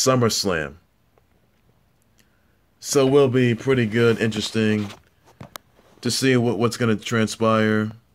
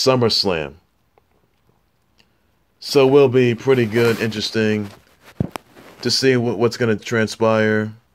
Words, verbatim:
SummerSlam. So it will be pretty good, interesting to see what, what's going to transpire.